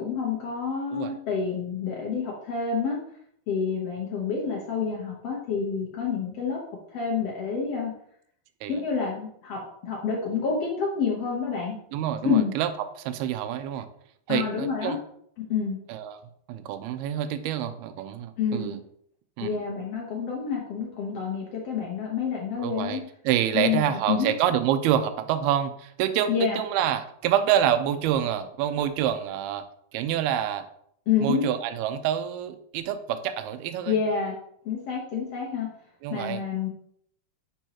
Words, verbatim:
cũng không có Đúng vậy. tiền để đi học thêm á, thì bạn thường biết là sau giờ học á, thì có những cái lớp học thêm để, ờ, giống Thì như là học học để củng cố kiến thức nhiều hơn đó bạn. Đúng rồi, đúng rồi, cái lớp học sau sau giờ học ấy, đúng rồi. Thì Ờ, đúng nói rồi chung, đó. Ừm, ừm. ờ, mình cũng thấy hơi tiếc tiếc thôi, mình cũng Ừm, ừ, ừm. yeah, bạn nói cũng đúng ha, cũng cũng tội nghiệp cho cái bạn đó mấy bạn đó Đúng ghê á. vậy, thì lẽ Nhưng ra họ ừm hứm. sẽ có được môi trường học tập tốt hơn. Nói chung nói Yeah. chung là cái vấn đề là môi trường, ờ, môi môi trường, ờ, kiểu như là, Ừm môi hứm. trường ảnh hưởng tới ý thức, vật chất ảnh hưởng tới ý thức ấy. Yeah, chính xác, chính xác ha. Đúng Mà vậy. mà